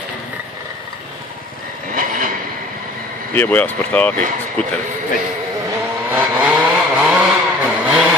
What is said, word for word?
Iebojās par tā, ka skuteri.